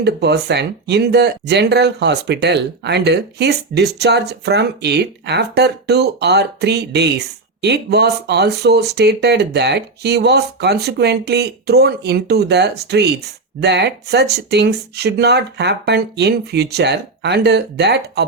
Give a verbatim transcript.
person in the general hospital and his discharge from it after two or three days. It was also stated that he was consequently thrown into the streets, that such things should not happen in future and that